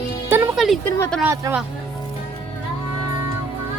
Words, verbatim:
Tanong mo kalit, tanong mo, tanong mo, tanong mo.